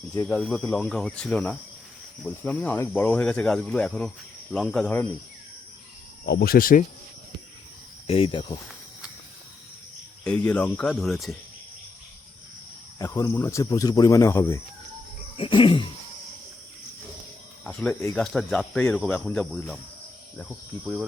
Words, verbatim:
যে গাছগুলোতে লঙ্কা হচ্ছিল না, বলছিলাম না অনেক বড় হয়ে গেছে গাছগুলো, এখনও লঙ্কা ধরেনি। অবশেষে এই দেখো, এই যে লঙ্কা ধরেছে, এখন মনে হচ্ছে প্রচুর পরিমাণে হবে। আসলে এই গাছটার জাতটাই এরকম, এখন যা বুঝলাম। দেখো কী পরিমাণে